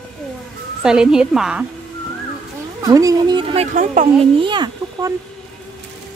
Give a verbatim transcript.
ไซเลนเฮดหมาโอ้นี่ไงนี่ทำไมท้องป่องอย่างนี้อ่ะทุกคน